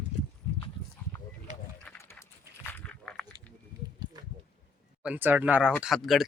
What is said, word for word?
पण चढणार आहोत हातगड